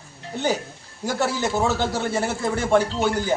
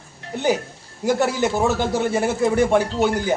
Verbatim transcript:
അല്ലേ? നിങ്ങൾക്കറിയില്ലേ കൊറോണ കാലത്തുള്ള ജനങ്ങൾക്ക് എവിടെയും പണിക്ക് പോകുന്നില്ല.